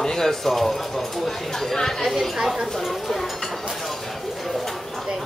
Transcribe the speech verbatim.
那个手手部清洁。而且擦一擦手棉线。